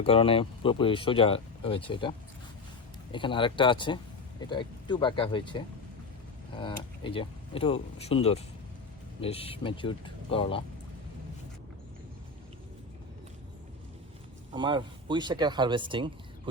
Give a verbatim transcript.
কারণে পুরোপুরি সোজা হয়েছে এটা। এখানে আরেকটা আছে, এটা একটু বাঁকা হয়েছে। এই যে এটাও সুন্দর, বেশ ম্যাচিউরড করলা। আমার পুঁই শাকের হারভেস্টিং